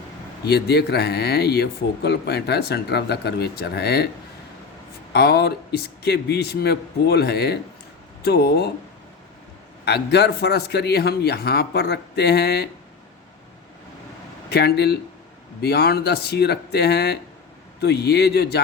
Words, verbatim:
ये देख रहे हैं, ये फोकल पॉइंट है, सेंटर ऑफ द कर्वेचर है और इसके बीच में पोल है। तो अगर फर्ज करिए हम यहाँ पर रखते हैं कैंडल, बियॉन्ड द सी रखते हैं, तो ये जो